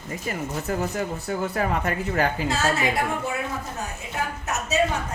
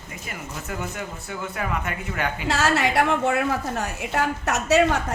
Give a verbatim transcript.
দেখছেন ঘষে ঘষে ঘষে ঘষে আর মাথার কিছু রাখেনি। না না এটা আমার বরের মাথা নয়, এটা তাদের মাথা।